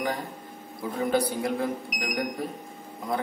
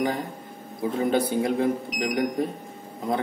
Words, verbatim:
है total single wavelength पे हमारा